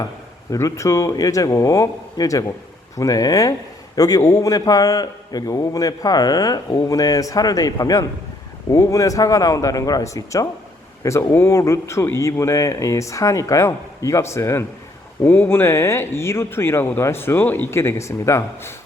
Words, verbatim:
루트 일 제곱 일 제곱 분의 여기 오분의 팔, 여기 오분의 팔, 오분의 사를 대입하면 오분의 사가 나온다는 걸 알 수 있죠? 그래서 오 루트 이분의 사니까요. 이 값은 오분의 이 루트 이라고도 할 수 있게 되겠습니다.